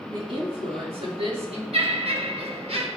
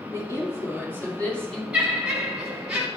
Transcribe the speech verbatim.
The influence of this